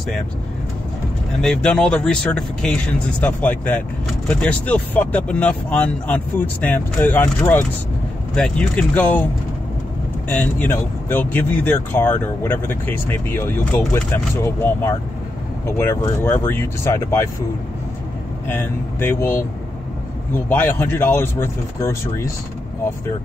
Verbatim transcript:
stamps. And they've done all the recertifications and stuff like that. But they're still fucked up enough on, on food stamps, uh, on drugs, that you can go and, you know, they'll give you their card or whatever the case may be, or you'll go with them to a Walmart or whatever, wherever you decide to buy food. And they will, you will buy one hundred dollars worth of groceries off their